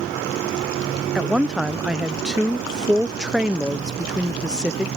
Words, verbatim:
At one time, I had two full trainloads between the Pacific